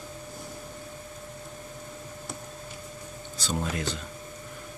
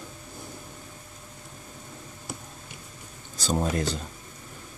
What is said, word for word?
саморезы.